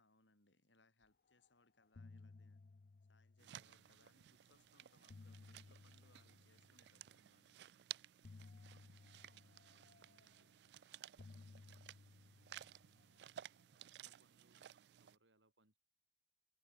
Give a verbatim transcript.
అవునండి. ఇలా హెల్ప్ చేసేవాడు కదా! ఇలా దే సాయం చేసేవాడు కదా! అని గుర్తొస్తూ ఉంటుంది అప్పుడప్పుడు ఇంట్లో పనులు అవి చేసుకునేటప్పుడు మనకి. అవునండి. ఇంట్లో పనులు మనకెవరు ఎలా పంచుతారు